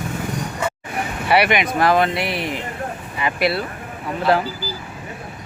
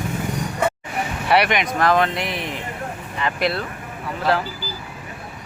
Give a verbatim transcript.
Hi friends, మా వాడిని Apple అమ్ముదాం.